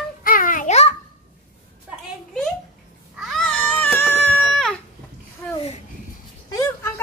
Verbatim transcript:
Ayo. Kak Edli. Ah. Ayo, angkat.